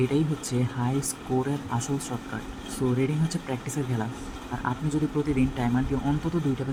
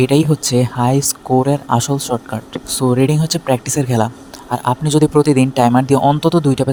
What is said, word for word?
এটাই হচ্ছে হাই স্কোরের আসল শর্টকাট। সো রিডিং হচ্ছে প্র্যাকটিসের খেলা, আর আপনি যদি প্রতিদিন টাইমার দিয়ে অন্তত দুইটা